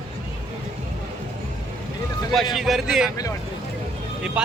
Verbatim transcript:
खूप अशी गर्दी आहे.